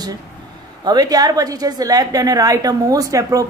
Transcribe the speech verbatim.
છે. હવે ત્યાર પછી છે સિલેક્ટ અને રાઇટ અ મોસ્ટ એપ્રોપ્રિએટ